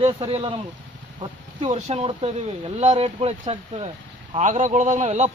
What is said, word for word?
ಇದೇ ಸರಿ ಇಲ್ಲ ನಮ್ಗೆ. ಪ್ರತಿ ವರ್ಷ ನೋಡ್ತಾ ಇದೀವಿ ಎಲ್ಲ ರೇಟ್ಗಳು ಹೆಚ್ಚಾಗ್ತವೆ. ಆಗ್ರಾಗೊಳದಾಗ ನಾವೆಲ್ಲ